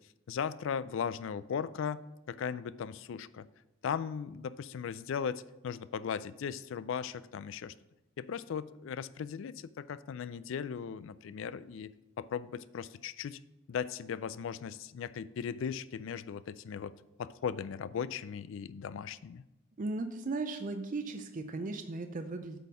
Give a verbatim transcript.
Завтра влажная уборка, какая-нибудь там сушка. Там, допустим, сделать, нужно погладить десять рубашек, там еще что-то. И просто вот распределить это как-то на неделю, например, и попробовать просто чуть-чуть дать себе возможность некой передышки между вот этими вот подходами рабочими и домашними. Ну, ты знаешь, логически, конечно, это выглядит